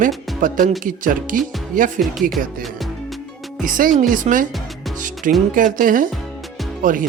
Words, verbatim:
पतंग की चरखी या फिरकी कहते हैं। इसे इंग्लिश में स्ट्रिंग कहते हैं और